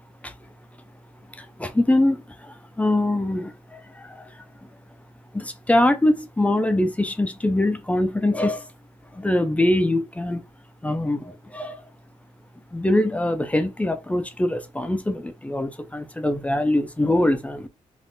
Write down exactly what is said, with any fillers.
Then um, start with smaller decisions to build confidence is the way you can um, build a healthy approach to responsibility. Also consider values, goals, and